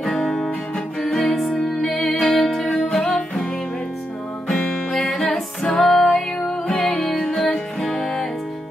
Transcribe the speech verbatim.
listening to a favorite song when I saw